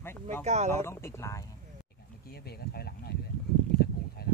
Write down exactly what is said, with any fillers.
ไม่ไม่กล้าเราต้องติดลายเมื่อกี้เบรกก็ถอยหลังหน่อยด้วยมีสกูถอยหลัง